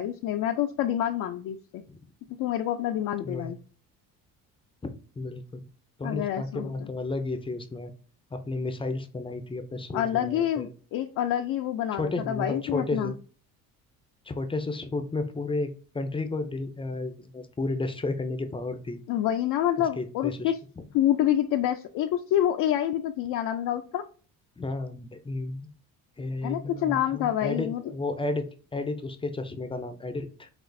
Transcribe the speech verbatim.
उसने, मैं तो उसका दिमाग मांगती उससे, तो तू मेरे को अपना दिमाग दे भाई। बिल्कुल। टोनी अगर स्टार्क ऐसा के पास होता तो अलग ही थी, उसने अपनी मिसाइल्स बनाई थी, अपने सूट अलग ही, बनाए थे। एक अलग ही वो बना छोटे रखा था भाई मतलब उसने छोटे अपना। से छोटे से सूट में पूरे कंट्री को डि- अ, पूरे डिस्ट्रॉय करने की पावर थी वही ना उसके मतलब, और इतने उसके सिस्टम। सूट भी कितने बेस्ट, एक उसकी वो एआई भी तो थी, क्या नाम था उसका, हाँ, है एआई ना का कुछ नाम नाम था था भाई एडिथ, मतलब। वो एडिथ एडिथ उसके चश्मे का नाम एडिथ।